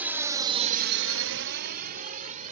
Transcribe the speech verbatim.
(no speech)